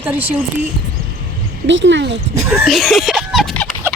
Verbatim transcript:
तरी शेवटी भीक मागायची.